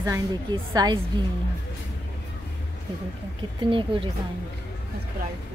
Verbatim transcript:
Design देखिए, size भी है यहाँ पे। ये देखिए कितने को डिज़ाइन।